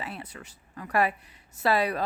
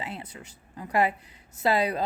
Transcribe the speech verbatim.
the answers. Okay, so